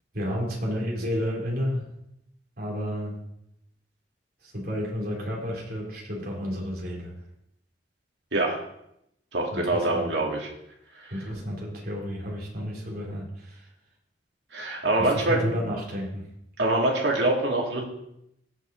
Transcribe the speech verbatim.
Wir haben zwar eine Seele inne, aber sobald unser Körper stirbt, stirbt auch unsere Seele. Ja, doch, genau daran Interessant, glaube ich. interessante Theorie, habe ich noch nicht so gehört. Aber Muss ich mal manchmal, drüber nachdenken. aber manchmal glaubt man auch